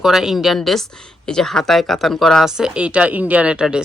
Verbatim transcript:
করা Indian dress, এই যে হাতায় কাতান করা আছে, এইটা ইন্ডিয়ান একটা ড্রেস।